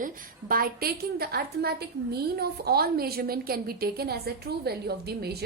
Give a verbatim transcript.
by taking the arithmetic mean of all measurement can be taken as a true value of the measure.